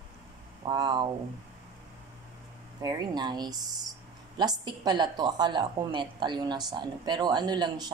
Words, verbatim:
Wow. Very nice. Plastic pala to. Akala ko metal yung nasa ano. Pero ano lang siya.